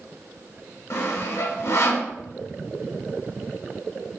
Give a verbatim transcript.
(no speech)